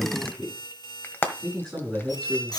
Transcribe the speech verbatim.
Thinking some of the heads really